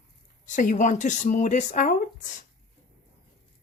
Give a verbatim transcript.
So you want to smooth this out.